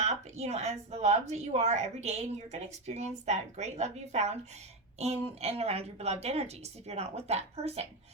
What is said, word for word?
up, you know, as the love that you are every day, and you're going to experience that great love you found in and around your beloved energies if you're not with that person.